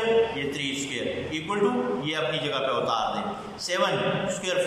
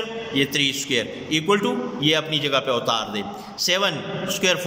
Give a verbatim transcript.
ये three square equal to ये अपनी जगह पे उतार दे, सेवन स्क्वायर